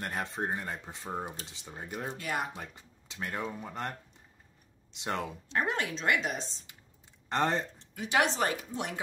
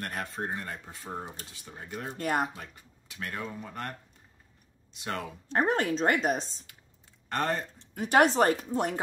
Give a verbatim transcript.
that have fruit in it I prefer over just the regular. Yeah. Like tomato and whatnot. So. I really enjoyed this. I. It does like linger.